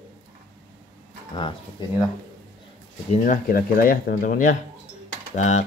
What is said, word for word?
Nah, seperti inilah. Beginilah kira-kira ya teman-teman ya. Nah,